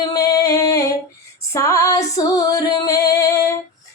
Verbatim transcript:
में सासुर में